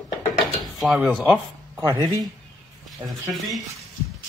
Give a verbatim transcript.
Flywheel's off, quite heavy, as it should be.